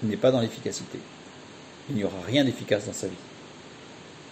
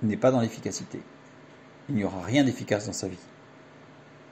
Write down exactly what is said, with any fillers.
n'est pas dans l'efficacité. Il n'y aura rien d'efficace dans sa vie.